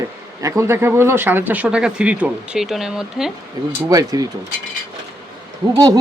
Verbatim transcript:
এখন দেখাবো হলো সাড়ে চারশো টাকা থ্রি টোন থ্রি টোনের মধ্যে, এগুলো দুবাই থ্রি টোন হুবহু